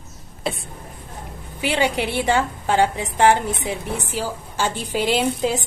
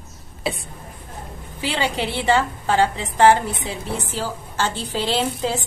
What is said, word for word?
Fui requerida para prestar mi servicio a diferentes